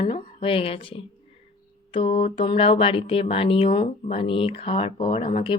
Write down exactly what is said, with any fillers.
হয়ে গেছে। তো তোমরাও বাড়িতে বানিও, বানিয়ে খাওয়ার পর আমাকে